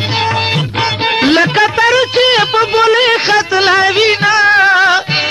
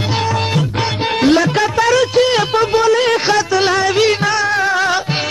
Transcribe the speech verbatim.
لکه تر چې په بلې خط لاوینا